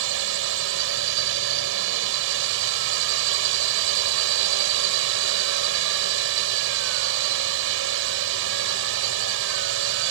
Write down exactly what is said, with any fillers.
(no speech)